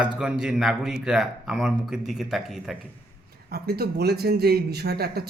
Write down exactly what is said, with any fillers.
রাজগঞ্জের নাগরিকরা আমার মুখের দিকে তাকিয়ে থাকে। আপনি তো বলেছেন যে এই বিষয়টা একটা